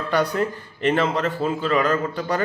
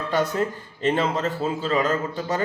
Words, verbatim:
নাম্বারটা আছে এই নম্বরে ফোন করে অর্ডার করতে পারেন।